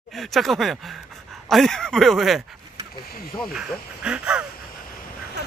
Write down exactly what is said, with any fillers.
잠깐만요. 아니 왜 왜? 어, 좀 이상한데 진짜?